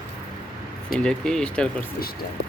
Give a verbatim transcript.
সিনটা কি স্টার করছি স্টার